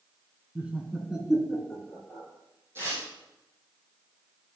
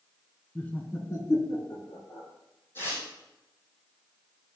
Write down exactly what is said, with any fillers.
(no speech)